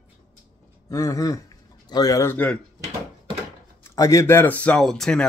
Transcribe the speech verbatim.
Mm-hmm. Oh, yeah, that's good. I give that a solid ten out